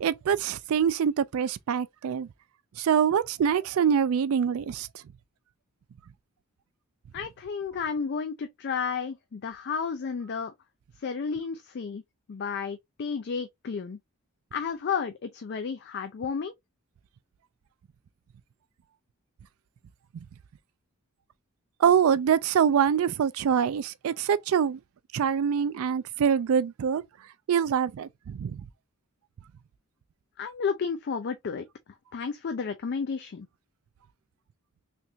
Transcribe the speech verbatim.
It puts things into perspective. So, what's next on your reading list? I think I'm going to try The House in the Cerulean Sea by T J. Klune. I have heard it's very heartwarming. Oh, that's a wonderful choice. It's such a charming and feel good book. You'll love it. I'm looking forward to it. Thanks for the recommendation.